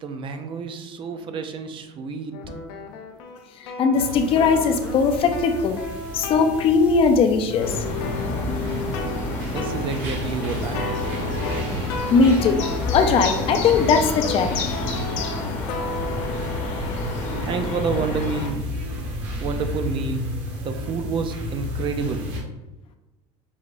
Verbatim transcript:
The mango is so fresh and sweet. And the sticky rice is perfectly cooked, so creamy and delicious. This is exactly what I want. Me too. Alright, I think that's the check. Thanks for the wonder meal, wonderful meal. The food was incredible.